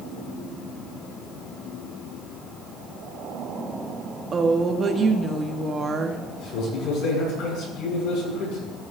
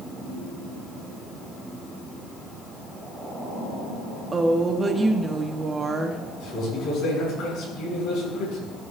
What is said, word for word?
Oh, but you know you are. It was because they had to cut Universal Crimson.